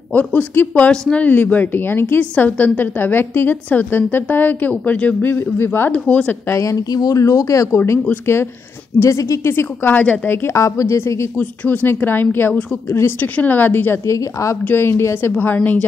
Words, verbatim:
और उसकी personal liberty यानी कि स्वतंत्रता, व्यक्तिगत स्वतंत्रता के ऊपर जो भी विवाद हो सकता है, यानी कि वो लॉ के अकॉर्डिंग उसके, जैसे कि किसी को कहा जाता है कि आप जैसे कि कुछ उसने क्राइम किया, उसको रिस्ट्रिक्शन लगा दी जाती है कि आप जो है इंडिया से बाहर नहीं जा